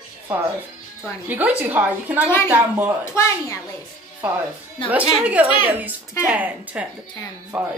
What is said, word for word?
Five. twenty. You're going too high. You cannot twenty. Get that much. twenty at least. Five. No, Let's ten. try to get like ten. At least ten. ten. ten. ten. Five.